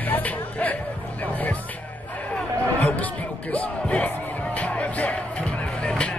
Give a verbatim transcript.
Hocus pocus, coming out at night.